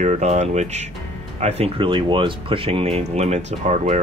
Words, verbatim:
on, which I think really was pushing the limits of hardware.